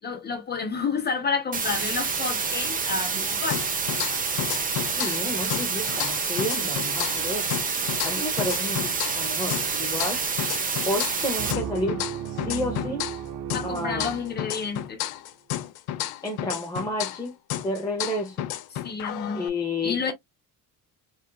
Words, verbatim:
lo, lo podemos usar para comprarle los cupcakes a Bitcoin. Sí, no sé si es como que bien, vamos a hacer eso. A mí me parece mejor. Igual, hoy tenemos que salir sí o sí a comprar a... los ingredientes. Entramos a Machi de regreso. Sí, amor. Y, y lo